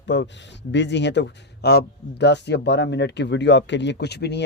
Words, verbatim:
Busy हैं तो आप दस या बारह मिनट की वीडियो आपके लिए कुछ भी नहीं है।